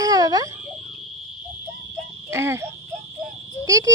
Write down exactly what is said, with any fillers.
হ্যাঁ বাবা হ্যাঁ টিটি